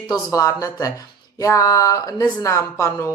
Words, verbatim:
to zvládnete. Já neznám panu